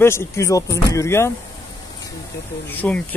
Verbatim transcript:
besh ikki yuz o'ttiz ming yurgan shumka